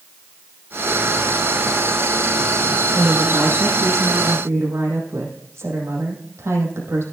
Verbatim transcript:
And then the bicep, please remember for you to ride up with, said her mother, tying up the first